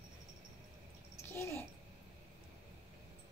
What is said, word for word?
Get it.